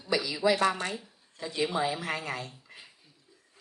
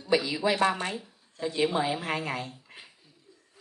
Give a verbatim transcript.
bị quay ba mấy, sao chị mời em hai ngày?